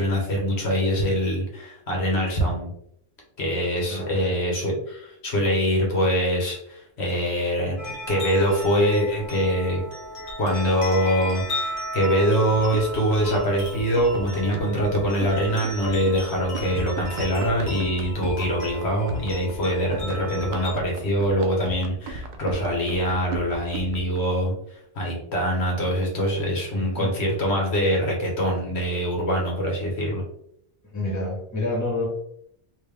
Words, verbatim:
suelen hacer mucho ahí es el Arenal Sound, que es, Ah, eh, su- suele ir pues eh, Quevedo fue que cuando Quevedo estuvo desaparecido, como tenía contrato con el Arenal, no le dejaron que lo cancelara y tuvo que ir obligado y ahí fue de, de repente cuando apareció, luego también Rosalía, Lola Índigo, Aitana, todos estos, es un concierto más de requetón, de urbano, por así decirlo. mira, mira, no, no.